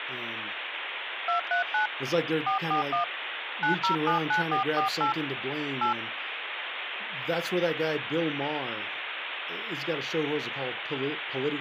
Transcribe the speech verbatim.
And it's like they're kind of like reaching around trying to grab something to blame. And that's where that guy, Bill Maher, he's got a show, what was it called? Polit- Political.